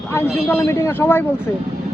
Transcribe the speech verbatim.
আইন শৃঙ্খলা মিটিংয়ে সবাই বলছে